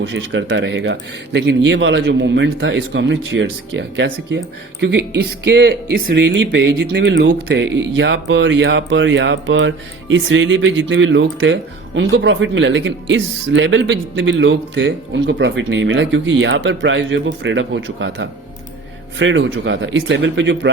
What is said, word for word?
कोशिश करता रहेगा। लेकिन ये वाला जो मोमेंट था इसको हमने चीयर्स किया। कैसे किया? क्योंकि इसके इस रैली पे जितने भी लोग थे, यहाँ पर यहाँ पर यहाँ पर इस रैली पे जितने भी लोग थे उनको प्रॉफिट मिला, लेकिन इस लेवल पे जितने भी लोग थे उनको प्रॉफिट नहीं मिला, क्योंकि यहाँ पर प्राइस जो है वो फ्रेड अप हो चुका था, फ्रेड हो चुका था। इस लेवल पे जो